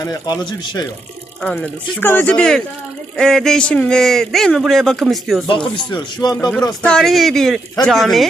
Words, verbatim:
Yani kalıcı bir şey yok. Anladım. Siz şu kalıcı bir e, değişim e, değil mi? Buraya bakım istiyorsunuz. Bakım istiyoruz. Şu anda Hı-hı. burası tarihi bir cami.